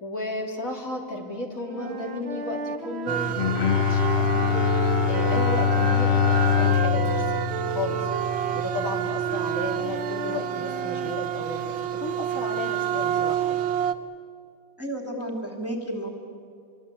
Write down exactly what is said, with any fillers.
وبصراحة تربيتهم واخدة منّي وقتي كلّه، وما عادش عندي آآ أي وقت نهائي إن أعمل أي حاجة لنفسي خالص، وده طبعًا مأثّر عليَّ إن أنا طول الوقت بس مشغولة بأولادي وكده، وده مأثّر عليَّ نفسيًا بصراحة يعني. أيوه طبعًا فاهماكِ.